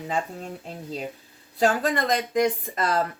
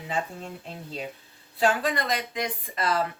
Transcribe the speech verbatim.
nothing in, in here. So I'm going to let this um,